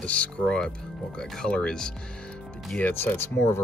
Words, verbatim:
describe what that color is. But yeah, it's, it's more of a